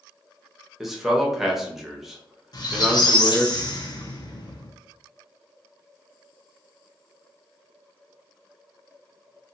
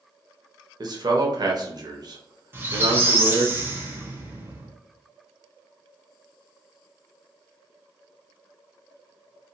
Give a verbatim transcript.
His fellow passengers, an unfamiliar